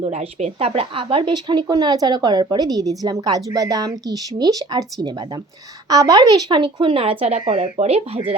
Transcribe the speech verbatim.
আসবে। তারপরে আবার বেশ খানিকক্ষণ নাড়াচাড়া করার পরে দিয়ে দিয়েছিলাম কাজু বাদাম, কিশমিশ আর চিনে বাদাম। আবার বেশ খানিকক্ষণ নাড়াচাড়া করার পরে ভাজা